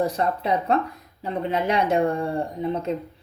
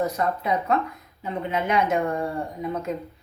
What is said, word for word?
சாஃப்டாக இருக்கும். நமக்கு நல்லா அந்த நமக்கு